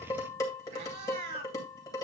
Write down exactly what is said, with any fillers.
(no speech)